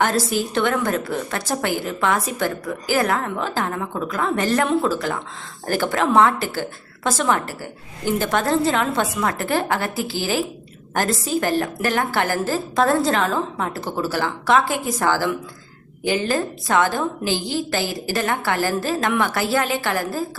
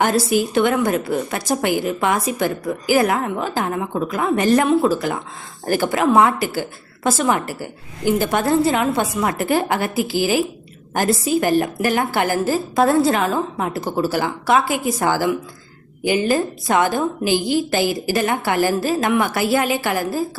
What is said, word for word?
அரிசி, துவரம்பருப்பு, பச்சைப்பயிறு, பாசிப்பருப்பு இதெல்லாம் நம்ம தானமாக கொடுக்கலாம். வெல்லமும் கொடுக்கலாம். அதுக்கப்புறம் மாட்டுக்கு, பசுமாட்டுக்கு இந்த பதினஞ்சு நாளும் பசுமாட்டுக்கு அகத்திக்கீரை, அரிசி, வெல்லம் இதெல்லாம் கலந்து பதினஞ்சு நாளும் மாட்டுக்கு கொடுக்கலாம். காக்கைக்கு சாதம், எள்ளு, சாதம், நெய், தயிர் இதெல்லாம் கலந்து நம்ம கையாலே கலந்து